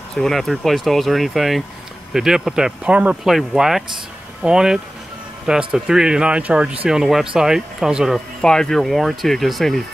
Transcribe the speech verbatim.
so you wouldn't have to replace those or anything. They did put that Permaplate wax on it. That's the three eighty-nine charge you see on the website. Comes with a five-year warranty against any